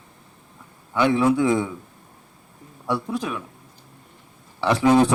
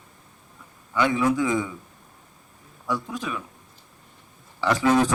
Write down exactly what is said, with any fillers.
ஆனால் இதில் வந்து அது துணிச்சிருக்கணும்.